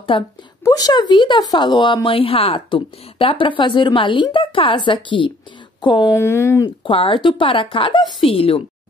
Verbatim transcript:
Puxa vida, falou a mãe rato, dá para fazer uma linda casa aqui, com um quarto para cada filho.